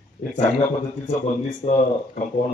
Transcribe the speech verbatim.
एक चांगल्या पद्धतीचं बंदिस्त कंपाऊंड